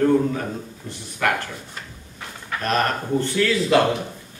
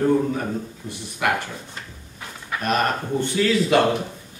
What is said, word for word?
and Missus Thatcher, uh, who seized the